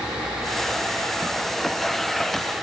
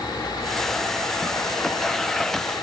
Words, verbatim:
(no speech)